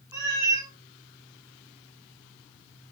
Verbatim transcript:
(no speech)